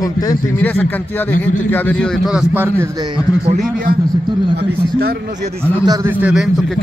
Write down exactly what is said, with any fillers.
Contento y mira esa cantidad de gente que ha venido de todas partes de Bolivia a visitarnos y a disfrutar de este evento que